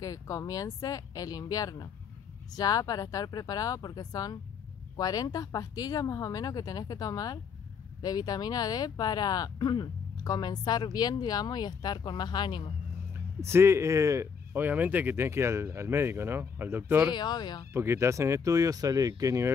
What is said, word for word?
que comience el invierno, ya para estar preparado, porque son cuarenta pastillas más o menos que tenés que tomar de vitamina D para comenzar bien, digamos, y estar con más ánimo. Sí, eh, obviamente que tenés que ir al, al médico, ¿no? Al doctor. Sí, obvio. Porque te hacen estudios, sale qué nivel